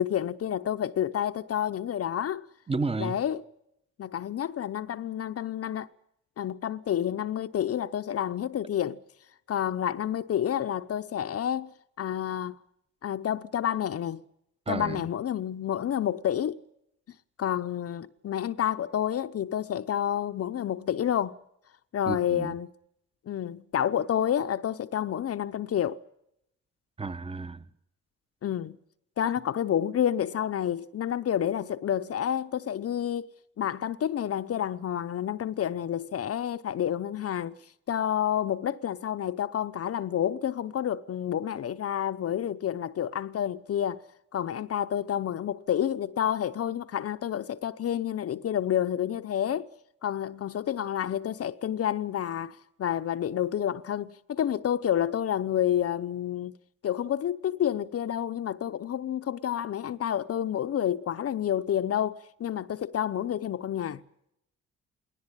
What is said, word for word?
từ thiện này kia là tôi phải tự tay tôi cho những người đó. Đúng rồi. Đấy là cái thứ nhất là năm trăm năm trăm năm à, một trăm tỷ thì năm mươi tỷ là tôi sẽ làm hết từ thiện, còn lại năm mươi tỷ là tôi sẽ à, à, cho cho ba mẹ này, cho à. ba mẹ mỗi người mỗi người một tỷ. Còn mấy anh trai của tôi á, thì tôi sẽ cho mỗi người một tỷ luôn. Rồi ừ. Ừ, cháu của tôi á, là tôi sẽ cho mỗi người năm trăm triệu. À. Ừ. Cho nó có cái vốn riêng để sau này năm trăm triệu đấy là sự được sẽ tôi sẽ ghi bản cam kết này đằng kia đàng hoàng là năm trăm triệu này là sẽ phải để vào ngân hàng cho mục đích là sau này cho con cái làm vốn, chứ không có được bố mẹ lấy ra với điều kiện là kiểu ăn chơi này kia. Còn mấy anh trai tôi cho mỗi người một tỷ để cho hệ thôi, nhưng mà khả năng tôi vẫn sẽ cho thêm, nhưng là để chia đồng đều thì cứ như thế. Còn còn số tiền còn lại thì tôi sẽ kinh doanh và và và để đầu tư cho bản thân. Nói chung thì tôi kiểu là tôi là người um, kiểu không có tiết tiết tiền này kia đâu, nhưng mà tôi cũng không không cho mấy anh trai của tôi mỗi người quá là nhiều tiền đâu, nhưng mà tôi sẽ cho mỗi người thêm một căn nhà.